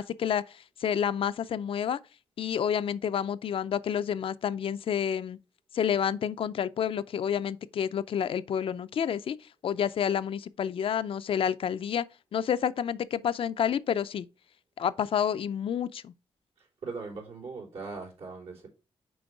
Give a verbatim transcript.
hace que la, se, la masa se mueva y obviamente va motivando a que los demás también se, se levanten contra el pueblo, que obviamente que es lo que la- el pueblo no quiere, ¿sí? O ya sea la municipalidad, no sé, la alcaldía, no sé exactamente qué pasó en Cali, pero sí, ha pasado y mucho. Pero también pasó en Bogotá, hasta donde sé.